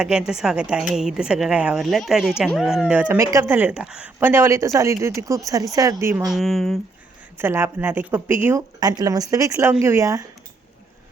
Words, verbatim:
सगळ्यांचं स्वागत आहे. इथं सगळं काय आवरलं तर त्याच्या अंघोळ घालून देवाचा मेकअप झालेला होता, पण देवाला इथं आलेली होती खूप सारी सर्दी. मग चला आपण आता एक पप्पी घेऊ आणि त्याला मस्त विक्स लावून घेऊया.